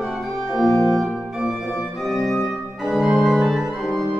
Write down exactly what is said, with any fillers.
(no speech)